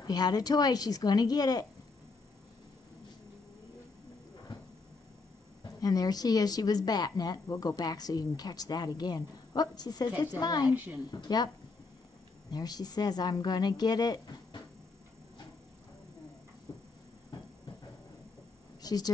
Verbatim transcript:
We had a toy. She's going to get it. And there she is. She was batting it. We'll go back so you can catch that again. Oh, she says catch it's mine. Action. Yep. There she says, I'm going to get it. She's just